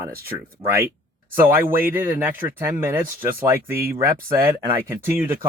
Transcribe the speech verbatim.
honest truth, right? So I waited an extra ten minutes, just like the rep said, and I continued to call